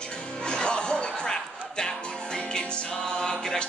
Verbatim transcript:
Oh, holy crap, that would freaking suck.